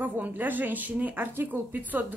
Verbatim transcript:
Для женщины артикул пятьсот